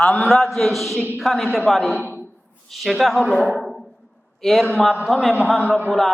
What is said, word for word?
আমরা যে শিক্ষা নিতে পারি সেটা হলো এর মাধ্যমে মহান রব্বুল